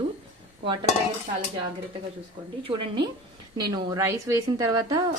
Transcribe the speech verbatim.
Water దగ్గర చాలా జాగ్రత్తగా చూసుకోండి. చూడండి, నేను రైస్ వేసిన తర్వాత